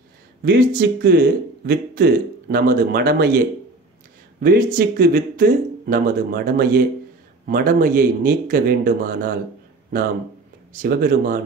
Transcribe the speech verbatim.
வீழ்ச்சிக்கு வித்து நமது மடமையே, வீழ்ச்சிக்கு வித்து நமது மடமையே. மடமையை நீக்க வேண்டுமானால் நாம் சிவபெருமான்